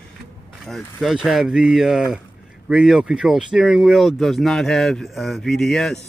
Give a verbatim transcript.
Uh, it does have the uh, radio control steering wheel. It does not have uh, V D S.